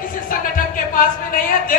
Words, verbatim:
किसी संगठन के पास में नहीं है।